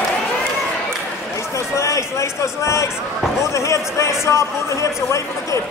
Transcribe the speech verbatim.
Lace those legs, lace those legs. Pull the hips, face off, pull the hips away from the kid.